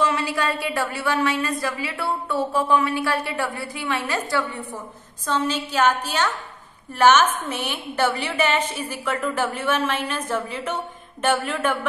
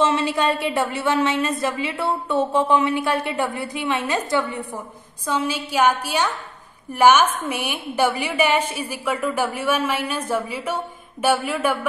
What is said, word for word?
Common निकाल के W one minus W two, to को कॉमन निकाल के W three minus W four. सो हमने क्या किया, लास्ट में W dash is equal to W one minus W two, W double